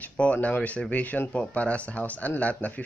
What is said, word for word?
po ng reservation po para sa house and lot na